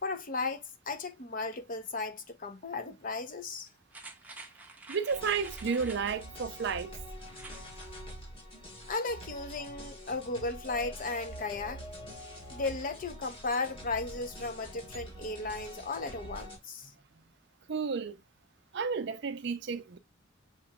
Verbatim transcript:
For flights, I check multiple sites to compare the prices. Which sites do you like for flights? I like using uh, Google Flights and Kayak. They let you compare the prices from a different airlines all at once. Cool. I will definitely check.